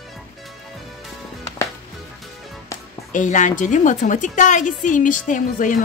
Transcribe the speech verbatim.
Eğlenceli matematik dergisiymiş Temmuz ayının.